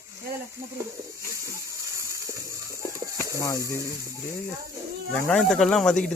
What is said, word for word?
வெங்காயம் தக்காளிலாம் வதக்கிட்டு